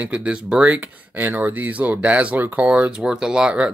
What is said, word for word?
Think of this break and or these little Dazzler cards worth a lot right